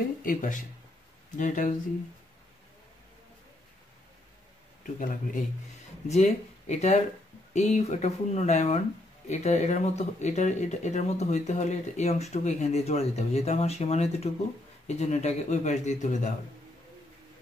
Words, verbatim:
এই পাশে এটা যদি একটু খেলা করি এই যে এটার এই একটা পূর্ণ ডায়মন্ড এটা এটার মতো এটার এটা এটার মতো হইতে হলে এই অংশটুকু এখান দিয়ে জোড়া দিতে হবে, যেহেতু আমার সীমানা এতটুকু এই জন্য এটাকে ওই পাশ দিয়ে তুলে দেওয়া হবে।